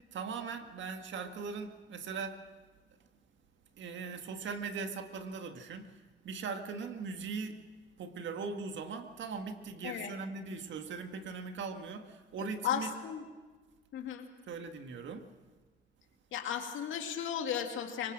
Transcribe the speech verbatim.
Tamamen ben şarkıların mesela e, sosyal medya hesaplarında da düşün. Bir şarkının müziği popüler olduğu zaman tamam bitti, gerisi evet. önemli değil, sözlerin pek önemi kalmıyor. O ritmi aslında... söyle dinliyorum. Ya aslında şu oluyor sosyal